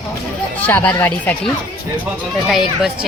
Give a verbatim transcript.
शाबादवाडीसाठी. तर काय एक बस